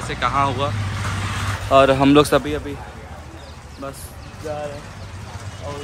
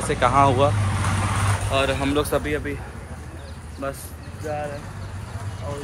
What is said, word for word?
से कहाँ हुआ। और हम लोग सभी अभी बस जा रहे हैं।